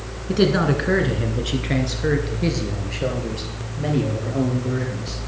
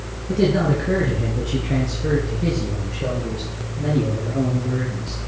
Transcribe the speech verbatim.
It did not occur to him that she transferred to his young shoulders many of her own burdens.